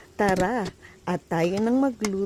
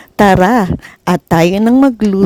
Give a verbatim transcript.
Tara, at tayo nang magluto